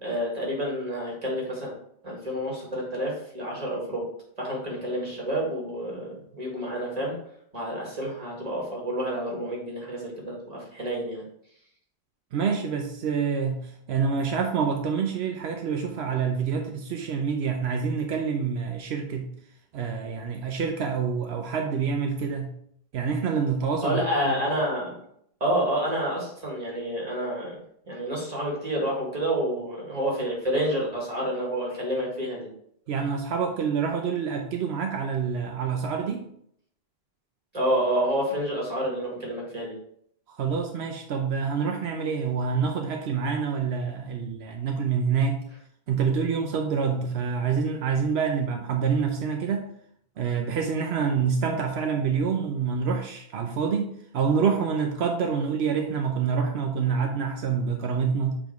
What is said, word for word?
آآ تقريبًا هيكلّف مثلًا ألفين ونُص، تلات آلاف لعشر أفراد، فإحنا ممكن نكلّم الشباب و وييجوا معانا فاهم، وهنقسّمها هتبقى واقفة كل واحد على أربعمية جنيه حاجة زي كده، هتبقى في الحنيّن يعني. ماشي بس آه، انا مش عارف ما بطمنش ليه الحاجات اللي بشوفها على الفيديوهات السوشيال ميديا. احنا عايزين نكلم آه، شركة، آه، يعني شركة او او حد بيعمل كده، يعني احنا اللي آه نتواصل لأ، بقى. أنا آه، آه، أنا أصلًا يعني أنا يعني ناس صحابي كتير راحوا كده، وهو في في range الأسعار اللي أنا باكلّمك فيها دي. يعني اصحابك اللي راحوا دول اللي اكدوا معاك على ال- على الاسعار دي؟ آه، آه، هو في range الأسعار اللي أنا باكلّمك فيها دي. خلاص ماشي. طب هنروح نعمل ايه؟ وهناخد اكل معانا ولا ال... ناكل من هناك؟ انت بتقول يوم صد رد، فعايزين عايزين بقى نبقى محضرين نفسنا كده، آه، بحيث ان احنا نستمتع فعلا باليوم وما نروحش على الفاضي، او نروح ونتقدر ونقول يا ريتنا ما كنا رحنا وكنا قعدنا احسن بكرامتنا.